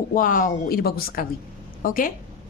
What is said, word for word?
Wow, ini bagus sekali. Oke?